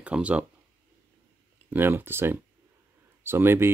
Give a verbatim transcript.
it comes up. And they don't look the same. So maybe